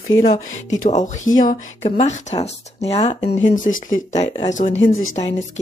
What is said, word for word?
Fehler, die du auch hier gemacht hast, ja, in Hinsicht, also in Hinsicht deines